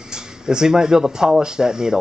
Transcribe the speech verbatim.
is we might be able to polish that needle.